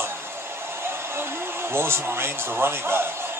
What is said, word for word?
Rosenrain's the running back.